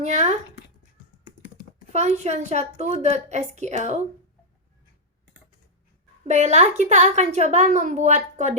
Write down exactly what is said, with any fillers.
nya function satu.sql. Baiklah, kita akan coba membuat kode